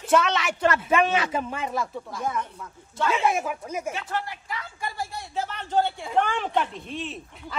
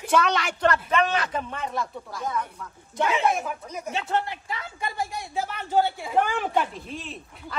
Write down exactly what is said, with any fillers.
चल आज तोरा बेलना के मार लागतो तोरा चल ले घर ले देखो ने काम करबे देवाल जोड़े के काम करही।